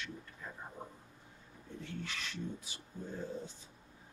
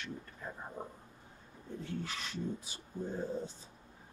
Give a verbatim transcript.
shoot at her. And he shoots with